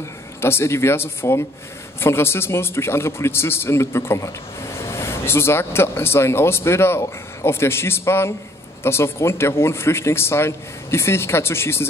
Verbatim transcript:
dass er diverse Formen von Rassismus durch andere PolizistInnen mitbekommen hat. So sagte sein Ausbilder auf der Schießbahn, dass aufgrund der hohen Flüchtlingszahlen die Fähigkeit zu schießen